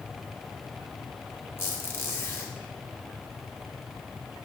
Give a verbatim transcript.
(no speech)